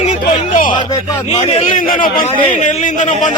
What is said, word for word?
ನೀನ್ ಎಲ್ಲಿಂದನೋ ಬಂದ ನೀನ್ ಎಲ್ಲಿಂದನೋ ಬಂದ